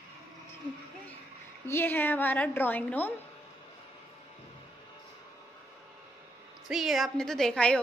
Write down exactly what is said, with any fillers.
ठीक है, ये है हमारा ड्राइंग रूम। सही है, आपने तो देखा ही होगा।